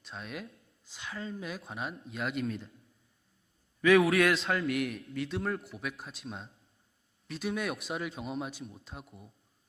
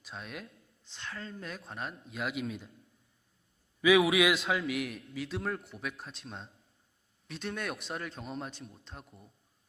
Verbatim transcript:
자의 삶에 관한 이야기입니다. 왜 우리의 삶이 믿음을 고백하지만 믿음의 역사를 경험하지 못하고